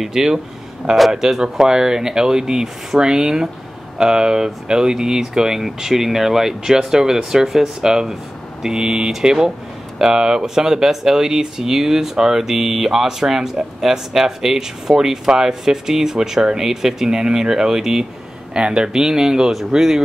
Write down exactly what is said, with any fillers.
you do. Uh, it does require an L E D frame of L E Ds going shooting their light just over the surface of the table. Uh, some of the best L E Ds to use are the Osram's S F H forty-five fifties, which are an eight hundred fifty nanometer L E D, and their beam angle is really, really